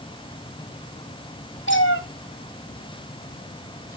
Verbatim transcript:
(no speech)